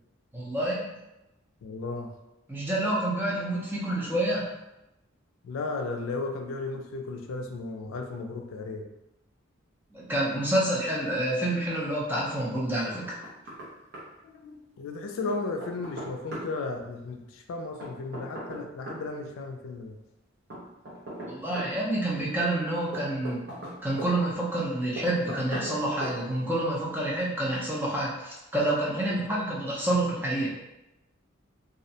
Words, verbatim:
والله. والله. مش ده اللي هو كان بيقعد يموت فيه كل شويه؟ لا، ده اللي هو كان بيقعد يموت فيه كل شويه اسمه الف مبروك تقريبا. كان مسلسل حلو، آه، فيلم حلو اللي هو بتاع الف مبروك ده على فكره. انت تحس ان هو فيلم مش مفهوم كده، مش فاهم اصلا الفيلم ده، حتى لحد الان مش فاهم الفيلم ده. والله يا ابني كان بيتكلم ان هو كان كان كل ما يفكر يحب كان يحصل له حاجه، كان كل ما يفكر يحب كان يحصل له حاجه، كان لو كان حلم بحاجه كانت بتحصل له في الحقيقه.